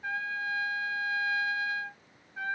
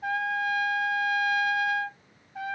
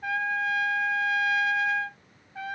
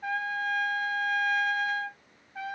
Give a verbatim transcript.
(no speech)